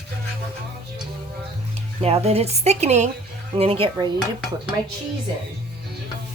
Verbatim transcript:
Now that it's thickening, I'm going to get ready to put my cheese in.